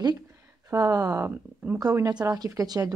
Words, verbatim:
فالمكونات راه كيف كتشاهدوا